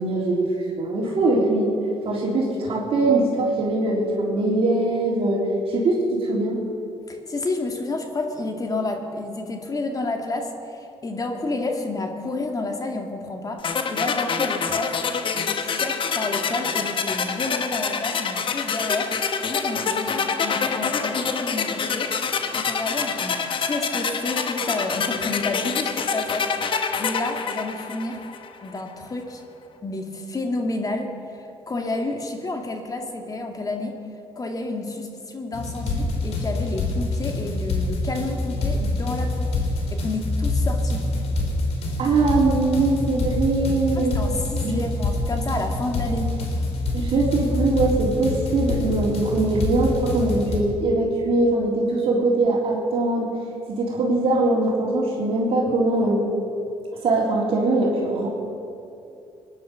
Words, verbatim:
Dire j'ai des f bon les fous avec lui. Genre, je sais plus si tu te rappelles l'histoire qu'il y avait eu avec un élève, heu, je sais plus si tu te souviens? Si, si, je me souviens, je crois qu'ils étaient dans la ils étaient tous les deux dans la classe et d'un coup l'élève se met à courir dans la salle et on comprend pas. Et là d'un coup elle sort, elle se fait par le câble et elle se met dans la classe, on est tous derrière. Et moi comme c'était pas on avait arrêté tout le monde de nous écouter et on regardait on fait: «Qu'est-ce que c'est tout ça?» On comprenait pas du tout ce qui se passait. Et là, je viens de me souvenir d'un truc mais phénoménal. Quand il y a eu, je sais plus en quelle classe c'était, en quelle année, quand il y a eu une suspicion d'incendie et qu'il y avait les pompiers et le, le camion de pompiers dans la cour et qu'on est tous sortis. Ah mais oui, c'est vrai. Je crois que c'était en sixième ou un truc comme ça à la fin de l'année. Je sais plus, moi c'est possible, mais on ne comprenait rien. Franchement, on était évacués, on était tous sur le côté à attendre. C'était trop bizarre, là en y repensant, je sais même pas comment euh, ça, enfin le camion il a pu